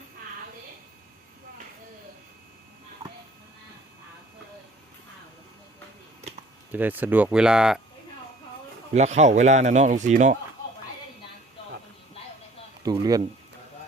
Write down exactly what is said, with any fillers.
ขาวดิเออมาแม่มาหน้าขาวเลยขาวเลยจะได้สะดวกเวลาเวลาเข้าเวลาน่ะเนาะลุงศรีเนาะตู้เลื่อน